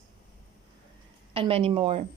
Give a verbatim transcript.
and many more.